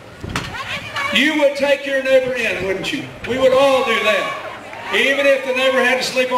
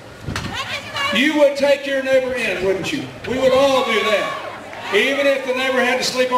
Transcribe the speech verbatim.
You would take your neighbor in, wouldn't you? We would all do that. Even if the neighbor had to sleep on